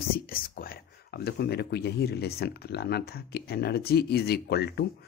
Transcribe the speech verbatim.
सी square. अब देखो मेरे को यही रिलेशन लाना था कि एनर्जी इज इक्वल टू